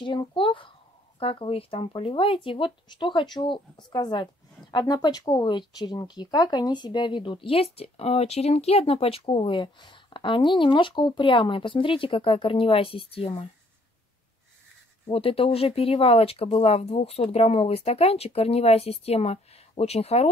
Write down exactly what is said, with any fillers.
черенков, как вы их там поливаете. И вот что хочу сказать. Однопочковые черенки, как они себя ведут. Есть э, черенки однопочковые, они немножко упрямые. Посмотрите, какая корневая система. Вот это уже перевалочка была в двухсотграммовый стаканчик. Корневая система очень хорошая.